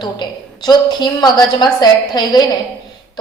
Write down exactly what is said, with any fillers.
તૂટે. જો થીમ મગજમાં સેટ થઈ ગઈ ને